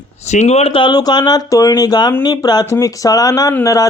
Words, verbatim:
સિંગવડ તાલુકાના તોયણી ગામની પ્રાથમિક શાળાના નરા